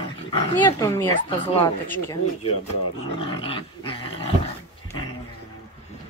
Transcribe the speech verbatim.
Нету места, Златочки.